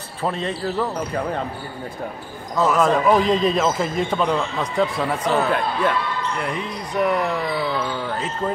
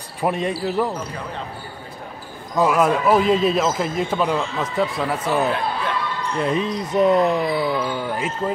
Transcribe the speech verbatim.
twenty-eight years old. Okay, well, I'm getting mixed up. Oh, uh, oh yeah, yeah, yeah. Okay, you're talking about uh, my stepson. That's uh, okay. Yeah. Yeah, he's uh, eighth grade.